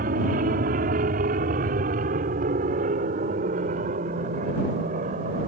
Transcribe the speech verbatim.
(no speech)